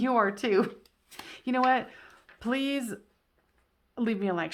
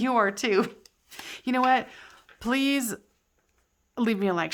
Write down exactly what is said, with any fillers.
You are too. You know what? Please leave me a like.